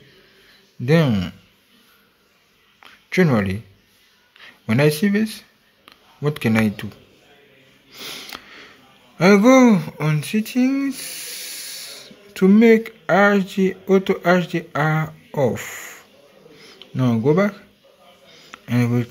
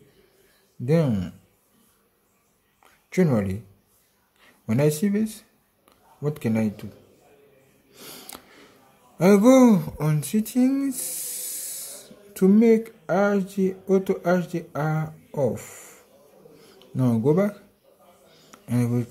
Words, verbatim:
Then, generally, when I see this, what can I do? I go on settings to make H D, auto H D R off. Now go back and we'll